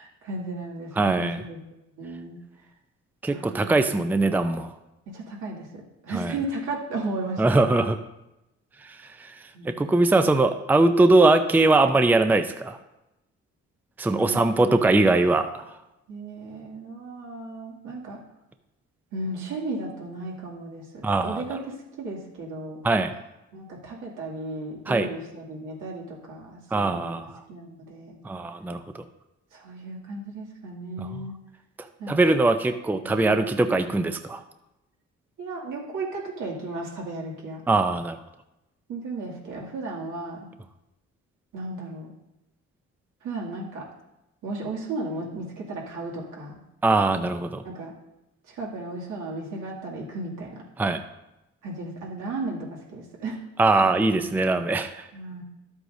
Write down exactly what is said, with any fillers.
感じなんですけど、はい。うん、結構高いですもんね、値段も。めっちゃ高いです。普通にはい。高って思いました。え、うん、ここみさんはそのアウトドア系はあんまりやらないですか？そのお散歩とか以外は。えー、まあ、なんか、うん、趣味だとないかもです。おああ、なるほど。出かけ好きですけど、はい。なんか食べたり、はい。料理したり、寝たりとかするのが好あきなので、あ、ああ、なるほど。そういう感じですかね。あーた食べるのは結構食べ歩きとか行くんですか？いや、旅行行った時は行きます、食べ歩きは。ああ、なるほ行くんですけど、普段は、ど。なんだろう。普段なんか、もし美味しそうなのも見つけたら買うとか、ああ、なるほど。なんか、近くに美味しそうなお店があったら行くみたいなはい。感じです。あと、ラーメンとか好きです。ああ、いいですね、ラーメン。うん